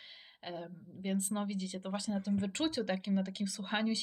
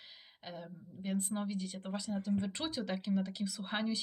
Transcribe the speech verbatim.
Więc no widzicie, to właśnie na tym wyczuciu takim, na takim słuchaniu